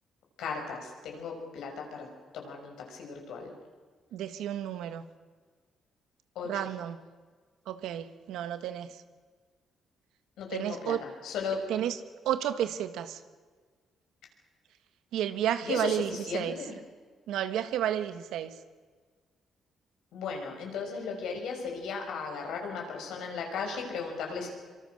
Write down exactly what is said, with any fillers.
Cartas. Tengo plata para tomarme un taxi virtual. Decí un número. Ocho. Random. Ok. No, no tenés. No tenés plata. Solo tenés ocho pesetas. Y el viaje vale dieciséis. No, el viaje vale dieciséis. Bueno, entonces lo que haría sería agarrar a una persona en la calle y preguntarles